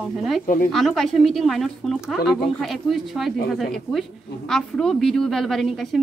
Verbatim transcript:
Ano kaisa meeting minor phono kha abong kha twenty-one six twenty twenty-one afro video belbarini kaisa